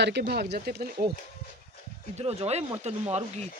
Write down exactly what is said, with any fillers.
करके भाग जाते, पता नहीं। ओह इधर हो जाओ, मैं तेन मारूंगी।